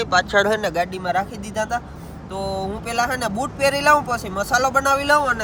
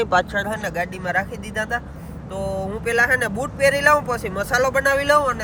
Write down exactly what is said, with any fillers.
પાછળ હે ને ગાડીમાં રાખી દીધા હતા. તો હું પેલા હે ને બૂટ પહેરી લઉં, પછી મસાલો બનાવી લઉં અને